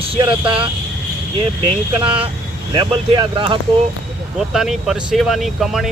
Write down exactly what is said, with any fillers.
હોશિયાર હતા કે બેંકના લેબલથી આ ગ્રાહકો પોતાની પરસેવાની કમાણી